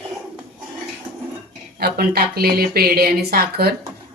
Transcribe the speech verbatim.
आपण टाकलेले पेढे आणि साखर